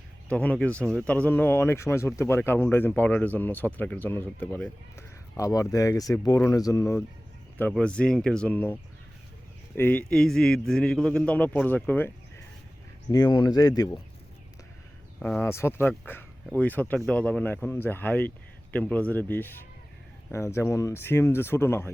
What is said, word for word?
তখনও কিছু তার জন্য অনেক সময় ঝরতে পারে কার্বন ডাইজিন পাউডারের জন্য, ছত্রাকের জন্য ঝরতে পারে। আবার দেখা গেছে বোরনের জন্য, তারপরে জিঙ্কের জন্য। এই এই যে জিনিসগুলো কিন্তু আমরা পর্যায়ক্রমে নিয়ম অনুযায়ী দেব। ছত্রাক ওই ছত্রাক দেওয়া যাবে না এখন, যে হাই টেম্পারেচারে বিষ, যেমন সিম যে ছোটো না হয়